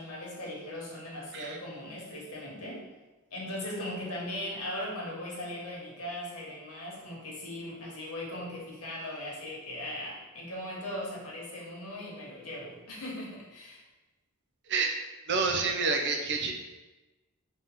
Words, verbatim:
animales callejeros son demasiado comunes, tristemente. Entonces, como que también ahora cuando voy saliendo de mi casa y demás, como que sí, así voy como que fijándome, así de que ah, en qué momento se aparece uno y me lo llevo. No, sí, mira, que, que chi-